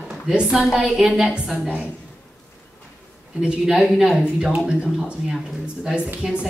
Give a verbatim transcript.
this Sunday and next Sunday. And if you know, you know. If you don't, then come talk to me afterwards. But those that can say